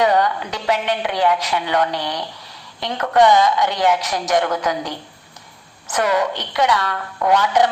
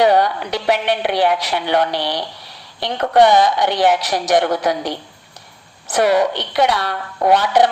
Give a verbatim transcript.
Dependent రియాక్షన్లోనే ఇంకొక reaction జరుగుతుంది. So ఇక్కడ వాటర్